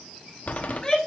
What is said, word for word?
(no speech)